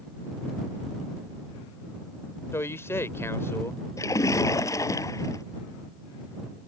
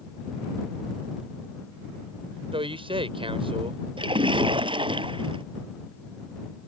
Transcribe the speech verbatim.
So you say, Council.